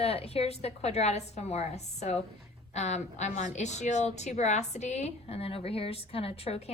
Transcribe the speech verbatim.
The, here's the quadratus femoris. So um, I'm on ischial tuberosity, and then over here is kind of trochanter.